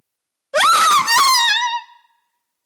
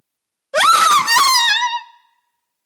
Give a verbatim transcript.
(no speech)